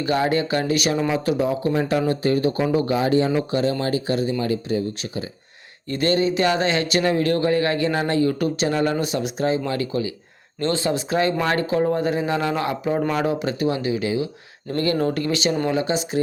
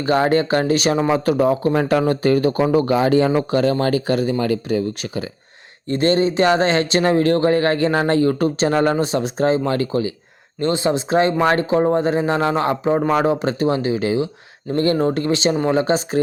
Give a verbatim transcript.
ಗಾಡಿಯ ಕಂಡೀಷನ್ ಮತ್ತು ಡಾಕ್ಯುಮೆಂಟನ್ನು ತಿಳಿದುಕೊಂಡು ಗಾಡಿಯನ್ನು ಕರೆ ಮಾಡಿ ಖರೀದಿ ಮಾಡಿ ಪ್ರಿಯ ವೀಕ್ಷಕರೇ. ಇದೇ ರೀತಿಯಾದ ಹೆಚ್ಚಿನ ವಿಡಿಯೋಗಳಿಗಾಗಿ ನನ್ನ ಯೂಟ್ಯೂಬ್ ಚಾನಲನ್ನು ಸಬ್ಸ್ಕ್ರೈಬ್ ಮಾಡಿಕೊಳ್ಳಿ. ನೀವು ಸಬ್ಸ್ಕ್ರೈಬ್ ಮಾಡಿಕೊಳ್ಳುವುದರಿಂದ ನಾನು ಅಪ್ಲೋಡ್ ಮಾಡುವ ಪ್ರತಿಯೊಂದು ವಿಡಿಯೋ ನಿಮಗೆ ನೋಟಿಫಿಕೇಷನ್ ಮೂಲಕ ಸ್ಕ್ರೀನ್